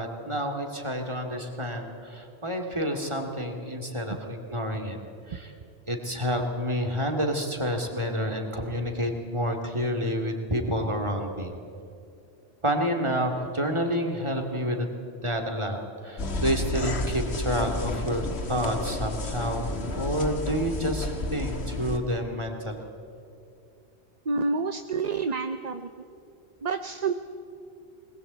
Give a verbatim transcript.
But now I try to understand why I feel something instead of ignoring it. It's helped me handle stress better and communicate more clearly with people around me. Funny enough, journaling helped me with that a lot. Do you still keep track of your thoughts somehow, or do you just think through them mentally? Mostly mentally, but some